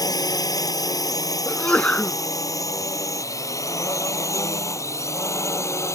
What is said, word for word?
(no speech)